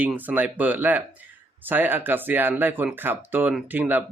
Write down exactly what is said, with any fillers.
ยิงสไนเปอร์และใช้อากาศยานไล่คนขับตนทิ้งระ